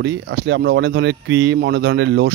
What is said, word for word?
করি। আসলে আমরা অনেক ধরনের ক্রিম, অনেক ধরনের লোশন